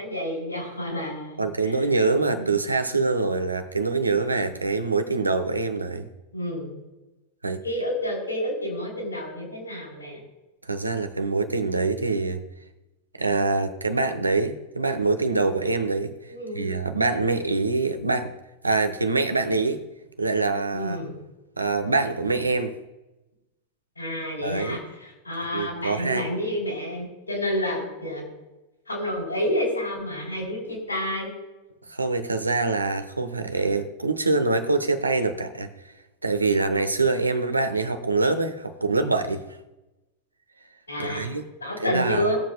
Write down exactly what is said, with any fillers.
Vậy dạ hoặc là Còn cái nỗi nhớ mà từ xa xưa rồi là cái nỗi nhớ về cái mối tình đầu của em đấy. ừ. Đấy. Ký ức ờ, ký ức về mối tình đầu như thế nào nè? Thật ra là cái mối tình đấy thì à, cái bạn đấy, cái bạn mối tình đầu của em đấy thì Ừ. à, bạn mẹ ý bạn à, thì mẹ bạn ý lại là Ừ. à, bạn của mẹ em. À vậy Đấy hả? thì À, có bạn hai bạn với mẹ cho nên là dạ, không đồng ý hay sao mà hai đứa chia tay? không phải, thật ra là không phải, cũng chưa nói câu chia tay được cả. Tại vì là ngày xưa em với bạn ấy học cùng lớp ấy, học cùng lớp bảy. À Đấy, tỏ thế tình là chưa?